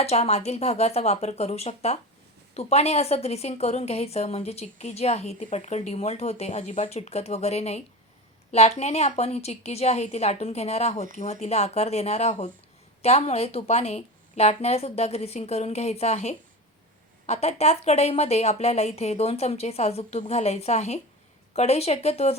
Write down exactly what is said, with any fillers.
च्या मागील भागाचा वापर करू शकता। तुपाने असं ग्रीसिंग करून घ्यायचं म्हणजे चिक्की जी आहे ती पटकन डिमोल्ट होते, अजिबात चिटकत वगैरे नाही। लाटण्याने आपण ही चिक्की जी आहे ती लाटून घेणार आहोत किंवा तिला आकार देणार आहोत, त्यामुळे तुपाने लाटण्याला सुद्धा ग्रीसिंग करून घ्यायचं आहे। आता त्याच कढईमध्ये आपल्याला इथे दोन चमचे साजूक तूप घालायचं आहे। कढई शक्यतो